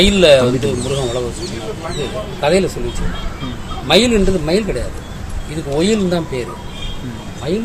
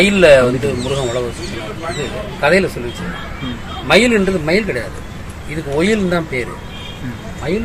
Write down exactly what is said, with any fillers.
மயிலில் வந்து முருகன் வளர்ச்சி கதையில் சொல்லிச்சு. மயில்ன்றது மயில் கிடையாது, இதுக்கு ஒயில்னு தான் பேர். மயில்